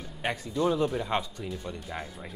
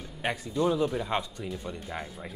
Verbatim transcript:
actually doing a little bit of house cleaning for these guys right here.